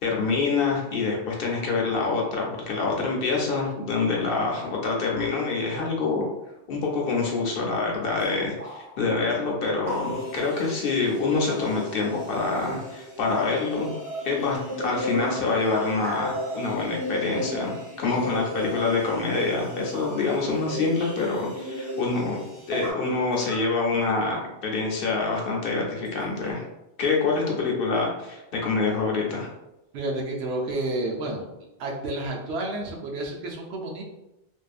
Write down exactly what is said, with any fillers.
termina y después tenés que ver la otra, porque la otra empieza donde la otra terminó y es algo un poco confuso, la verdad, de, de verlo, pero creo que si uno se toma el tiempo para, para verlo, es bast- al final se va a llevar una, una buena experiencia, como con las películas de comedia. Eso, digamos, son más simples, pero uno, eh, uno se lleva una experiencia bastante gratificante. ¿Qué, cuál es tu película de comedia favorita? Fíjate que creo que, bueno, ac- de las actuales se podría decir que son como ni-